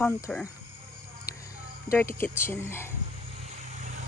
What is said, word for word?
Counter. Dirty kitchen.